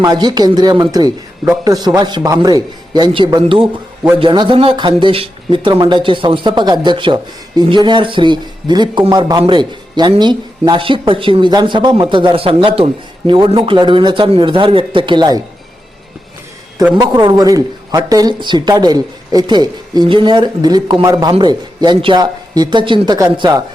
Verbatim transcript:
माजी केंद्रीय मंत्री डॉक्टर सुभाष भामरे यांचे बंधू व जनधन खानदेश मित्रमंडळाचे संस्थापक अध्यक्ष इंजिनियर श्री दिलीप कुमार भामरे यांनी नाशिक पश्चिम विधानसभा मतदारसंघातून निवडणूक लढविण्याचा निर्धार व्यक्त केला आहे। त्र्यंबक रोडवरील हॉटेल सिटाडेल येथे इंजिनियर दिलीप कुमार भामरे यांच्या हितचिंतकांचा